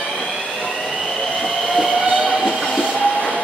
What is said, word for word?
(no speech)